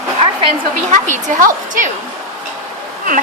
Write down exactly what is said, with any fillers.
our friends will be happy to help too.